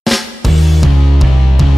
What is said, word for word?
(no speech)